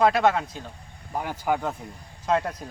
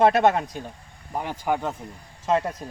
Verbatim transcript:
ছয়টা বাগান ছিল? বাগান ছয়টা ছিল। ছয়টা ছিল।